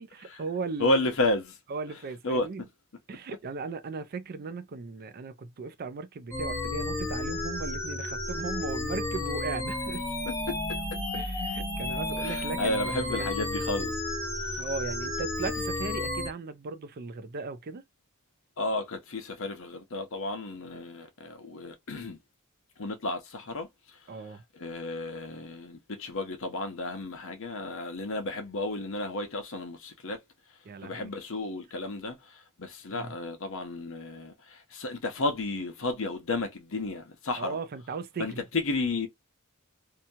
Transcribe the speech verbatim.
هو هو ال... اللي فاز. هو اللي فاز، هو فاهمني؟ يعني انا انا فاكر ان انا كنت انا كنت وقفت على المركب بتاعي ورحت جاي نطت عليهم هما الاثنين، اخدتهم هما والمركب وقعنا. كان عايز اقول لك لكن انا بحب الحاجات دي خالص. اه يعني انت طلعت سفاري اكيد عندك برضو في الغردقه وكده. اه كانت في سفاري في الغردقة طبعا، آه، آه، و... ونطلع على الصحراء. اه آه، البيتش باجي طبعا ده اهم حاجة، لان انا بحبه قوي، لان انا هوايتي اصلا الموتوسيكلات، يا فبحب لهوي. اسوق والكلام ده. بس لا، اه آه، طبعا، آه، الص- انت فاضي فاضية قدامك الدنيا اه صحراء، فانت عاوز فانت تجري. بتجري